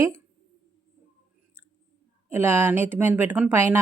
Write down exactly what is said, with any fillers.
ఇలా నెత్తి మీద పెట్టుకొని పైన